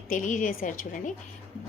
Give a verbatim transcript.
తెలియజేశారు చూడండి.